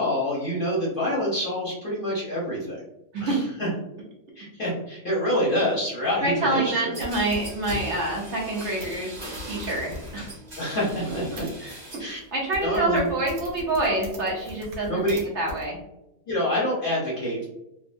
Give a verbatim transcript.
Oh, you know that violence solves pretty much everything. It really does throughout Try human telling that history. to my my uh, second grader's teacher. I try to tell her No, boys will be boys, but she just doesn't see nobody, it that way. you know, I don't advocate